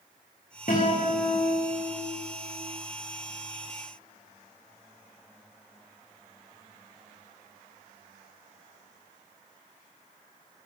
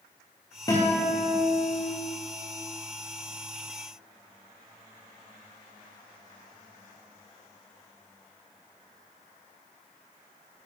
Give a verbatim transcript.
(no speech)